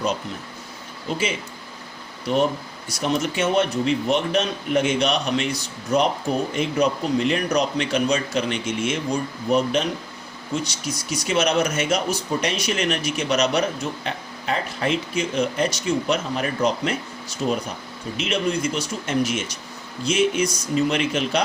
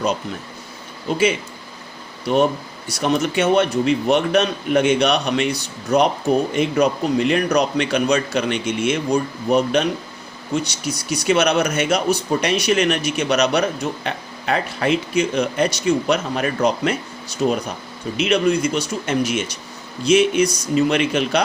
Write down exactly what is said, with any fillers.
Drop में। Okay, तो अब इसका मतलब क्या हुआ, जो भी वर्क डन लगेगा हमें इस ड्रॉप को, एक ड्रॉप को मिलियन ड्रॉप में कन्वर्ट करने के लिए, वो वर्क डन कुछ किस किसके बराबर रहेगा, उस पोटेंशियल एनर्जी के बराबर जो एट हाइट के एच के ऊपर हमारे ड्रॉप में स्टोर था। तो D W is equals to M G H. ये इस न्यूमेरिकल का